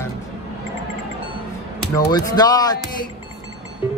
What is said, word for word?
No, it's not.